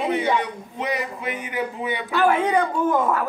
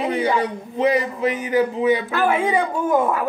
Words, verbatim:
Wait for you to pull it. How are you to pull?